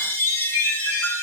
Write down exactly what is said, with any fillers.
(no speech)